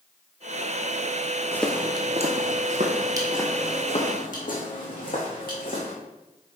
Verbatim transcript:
(no speech)